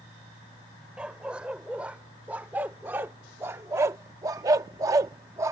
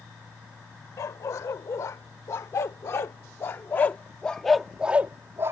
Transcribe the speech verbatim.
(no speech)